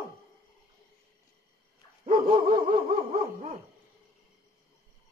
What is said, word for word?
(no speech)